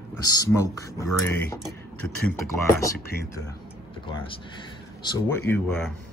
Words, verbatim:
a smoke gray to tint the glass. You paint the, the glass. So what you uh,